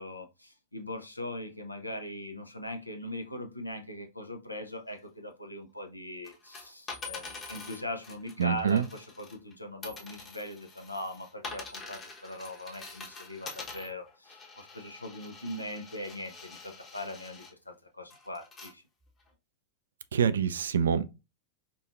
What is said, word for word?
i borsoni che magari non so neanche, non mi ricordo più neanche che cosa ho preso, ecco che dopo lì un po' di eh, entusiasmo mi cala, Mhm. poi soprattutto il giorno dopo mi sveglio e ho detto no, ma perché ho comprato questa roba, non è che mi serviva davvero, ho speso solo inutilmente e niente, mi tocca fare a meno di quest'altra cosa qua, capisci? Chiarissimo.